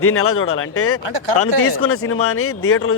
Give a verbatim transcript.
దీన్ని ఎలా చూడాలంటే తను తీసుకున్న సినిమాని థియేటర్